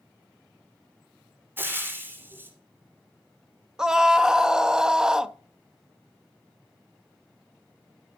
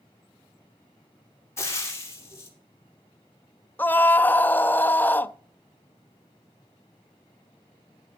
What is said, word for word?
(no speech)